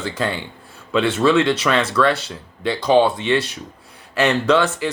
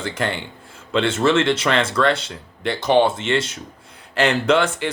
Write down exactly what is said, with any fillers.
of Cain. But it's really the transgression that caused the issue. And thus it's